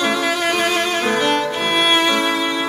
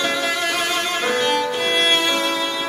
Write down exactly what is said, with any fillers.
(no speech)